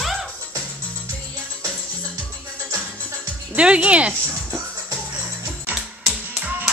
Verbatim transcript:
Do it again.